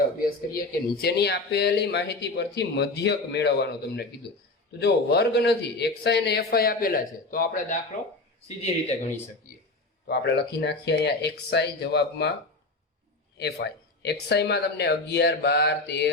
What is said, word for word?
અભ્યાસ કરીએ કે નીચેની આપેલી માહિતી પરથી મધ્યક મેળવવાનો તમને કીધું. તો જો વર્ગ નથી, એક્સઆઈ ને એફઆઈ આપેલા છે, તો આપણે દાખલો સીધી રીતે ગણી શકીએ. તો આપણે લખી નાખીએ અહીંયા એક્સઆઈ, જવાબમાં એફઆઈ. એક્સઆઈ માં તમને અગિયાર, બાર, તેર